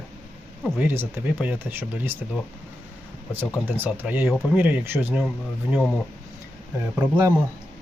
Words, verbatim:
ну, вирізати, випаяти, щоб долізти до оцього конденсатора. Я його поміряю, якщо з ньому, в ньому проблема,